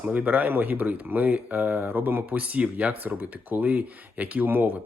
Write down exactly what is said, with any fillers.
Ми вибираємо гібрид, ми е, робимо посів, як це робити, коли, які умови.